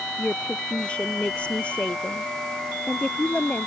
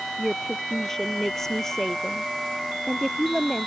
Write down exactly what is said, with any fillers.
Your provision makes me say them, and if you lament